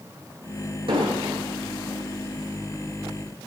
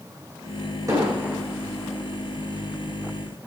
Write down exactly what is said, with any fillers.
(no speech)